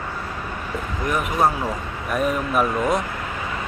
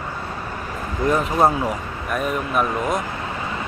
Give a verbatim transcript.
고현 소강로 야여용 난로